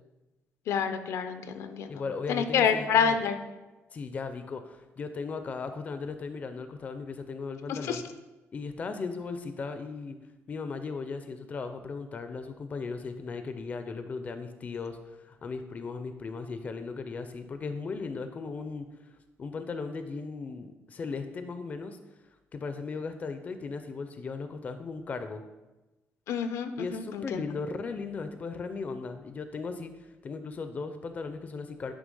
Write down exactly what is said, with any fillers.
Claro, claro, entiendo, Y entiendo. bueno, Tenés obviamente que que ver para siempre, vender. sí, ya Vico, yo tengo acá, justamente le estoy mirando al costado de mi pieza, tengo el pantalón y está así en su bolsita y mi mamá llevó ya así en su trabajo a preguntarle a sus compañeros si es que nadie quería, yo le pregunté a mis tíos, a mis primos, a mis primas si es que alguien lo quería así, porque es muy lindo, es como un, un pantalón de jean celeste más o menos, que parece medio gastadito y tiene así bolsillos a los costados como un cargo. Ujú, Y es ujú, súper entiendo. lindo, re lindo, es tipo, es re mi onda. Y yo tengo así, tengo incluso dos pantalones que son así